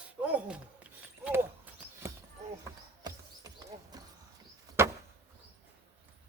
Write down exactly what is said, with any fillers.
Oh, oh, oh, oh.